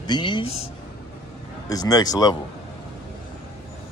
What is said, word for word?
These is next level.